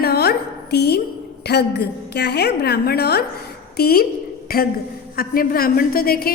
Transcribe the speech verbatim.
और तीन ठग। क्या है? ब्राह्मण और तीन ठग। आपने ब्राह्मण तो देखे